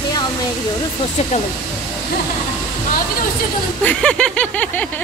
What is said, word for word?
almaya gidiyoruz. Hoşçakalın. Abi de hoşçakalın.